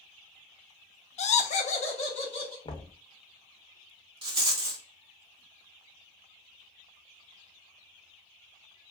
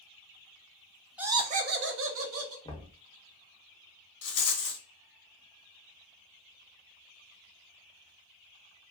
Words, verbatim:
(no speech)